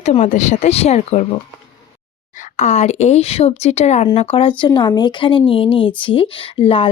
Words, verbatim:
তোমাদের সাথে শেয়ার করব। আর এই সবজিটা রান্না করার জন্য আমি এখানে নিয়ে নিয়েছি লাল